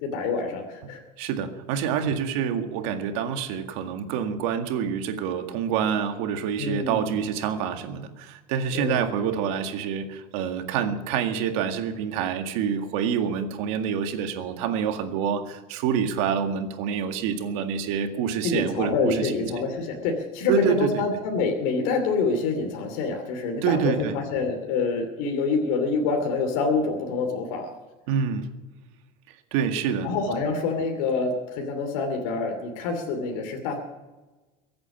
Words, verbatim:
就打一晚上。是的，而且而且就是我感觉当时可能更关注于这个通关啊，或者说一些道具、一些嗯，枪法什么的。但是现在回过头来，其实呃，看看一些短视频平台去回忆我们童年的游戏的时候，他们有很多梳理出来了我们童年游戏中的那些故事隐线或者故事藏的一些隐藏的情节。线，对，其实对对对对对。任天堂它它每每一代都有一些隐藏线呀，就是你打对的时候会发对对。现，呃，有有一有的一关可能有三五种不同的走法。嗯，对，是的。然后好像说那个《黑客帝国三》里边儿，你看似那个是大